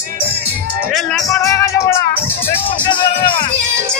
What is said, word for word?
El la correa, yo voy a